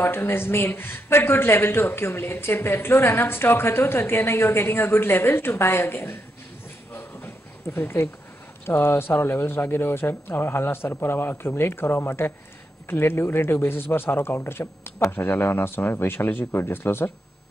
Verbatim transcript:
bottom is made, but good level to accumulate. જે પેટલો run up stock હતો તો અત્યારના you are getting a good level to buy again. એક સારો levels લાગી રહ્યો છે હાલના સ્તર પર આવા accumulate કરવા માટે રિલેટિવ બેસિસ પર સારો કાઉન્ટર છે. ચાલે આના સમય વૈશાલીજી કોઈ ડિસ્ક્લોઝર